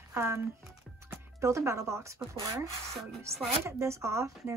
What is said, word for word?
um, build and battle box before. So you slide this off and